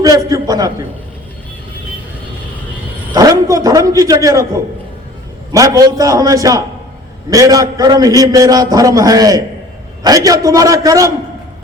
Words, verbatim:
बेवकूफ बनाते हो। धर्म को धर्म की जगह रखो। मैं बोलता हमेशा, मेरा कर्म ही मेरा धर्म है। है क्या तुम्हारा कर्म?